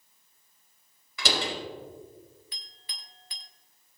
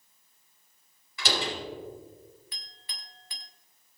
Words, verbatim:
(no speech)